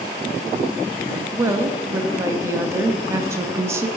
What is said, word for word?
Well, but if I the other have to consider